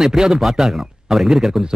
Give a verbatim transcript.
எப்படியாவது பார்த்தாகணும். அவர் எங்க இருக்காரு கொஞ்சம்